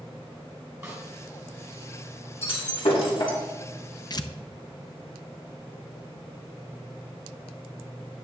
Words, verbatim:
(no speech)